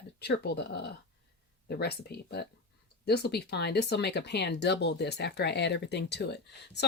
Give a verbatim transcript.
triple the uh, the recipe, but this will be fine. This will make a pan double this after I add everything to it. So